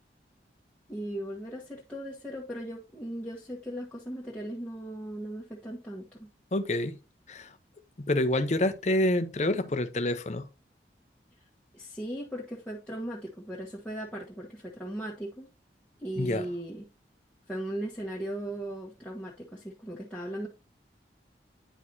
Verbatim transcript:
y volver a hacer todo de cero, pero yo, yo sé que las cosas materiales no, no me afectan tanto. Ok, pero igual lloraste tres horas por el teléfono. Sí, porque fue traumático, pero eso fue de aparte, porque fue traumático Ya, y fue en un escenario traumático, así como que estaba hablando